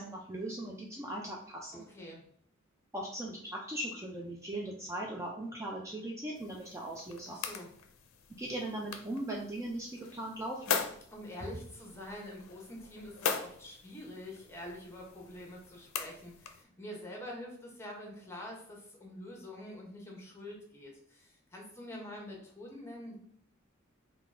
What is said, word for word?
nach Lösungen, die zum Alltag passen. Okay. Oft sind praktische Gründe wie fehlende Zeit oder unklare Prioritäten damit der Auslöser. So. Wie geht ihr denn damit um, wenn Dinge nicht wie geplant laufen? Um ehrlich zu sein, im großen Team ist es oft schwierig, ehrlich über Probleme zu sprechen. Mir selber hilft es ja, wenn klar ist, dass es um Lösungen und nicht um Schuld geht. Kannst du mir mal Methoden nennen,